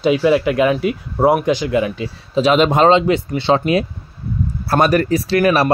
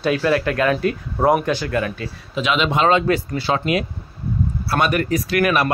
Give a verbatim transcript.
টাইপের একটা গ্যারান্টি, রং ক্যাশের গ্যারান্টি। তো যাদের ভালো লাগবে স্ক্রিনশট নিয়ে আমাদের স্ক্রিনে নাম্বার